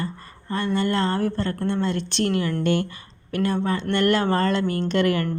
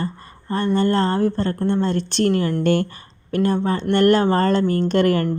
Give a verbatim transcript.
നല്ല ആവി പറക്കുന്ന മരിച്ചീനി കണ്ടേ, പിന്നെ നല്ല വാള മീൻകറി കണ്ടേ.